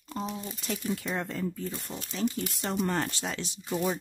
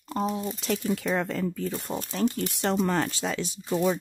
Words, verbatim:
all taken care of and beautiful. Thank you so much. That is gorgeous.